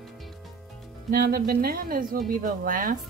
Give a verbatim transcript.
Now the bananas will be the last